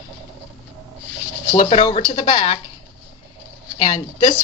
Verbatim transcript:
flip it over to the back, and this